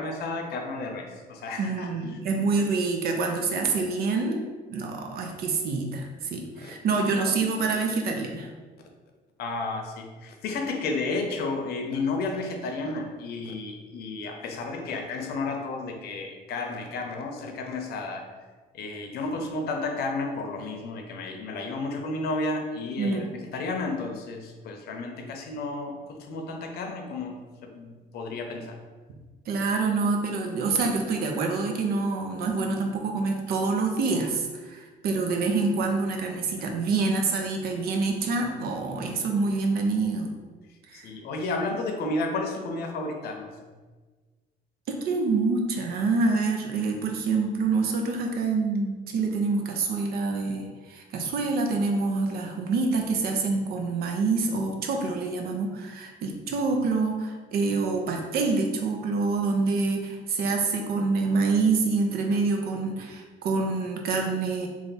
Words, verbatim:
esa carne de res, o sea, Mm, es muy rica cuando se hace bien. No, exquisita, sí. No, yo no sirvo para vegetariana. ah, sí. Fíjate que de hecho, eh, mi novia es vegetariana y, y a pesar de que acá en Sonora todos de que carne, carne, vamos a hacer carne asada, eh, yo no consumo tanta carne por lo mismo de que me, me la llevo mucho con mi novia y ella es Mm. vegetariana, entonces pues realmente casi no consumo tanta carne como se podría pensar. Claro, no, pero, o sea, yo estoy de acuerdo de que no, no es bueno tampoco comer todos los días, pero de vez en cuando una carnecita bien asadita y bien hecha, oh, eso es muy bienvenido. Sí, oye, hablando de comida, ¿cuál es tu comida favorita, Luz? Es que hay muchas. A ver, eh, por ejemplo, nosotros acá en Chile tenemos cazuela de cazuela, tenemos las humitas que se hacen con maíz o choclo, le llamamos el choclo, eh, o pastel de choclo, donde se hace con eh, maíz y entre medio con, con carne